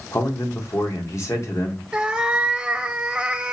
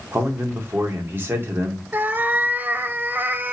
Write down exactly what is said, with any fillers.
Calling them before him, he said to them,